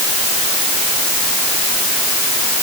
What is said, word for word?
(no speech)